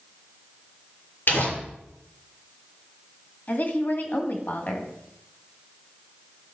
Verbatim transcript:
As if he were the only father.